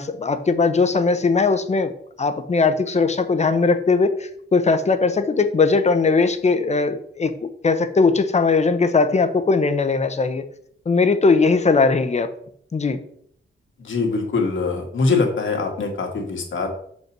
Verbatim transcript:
आपके पास जो समय सीमा है उसमें आप अपनी आर्थिक सुरक्षा को ध्यान में रखते हुए कोई फैसला कर सकते हो, तो एक बजट और निवेश के अ, एक कह सकते हो उचित समायोजन के साथ ही आपको कोई निर्णय लेना चाहिए। तो मेरी तो यही सलाह रहेगी आपको। जी। जी, बिल्कुल। अ, मुझे लगता है आपने काफ़ी विस्तार